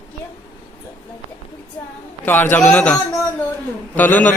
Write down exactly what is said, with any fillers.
तो आर चालू नव्हता चालू नव्हता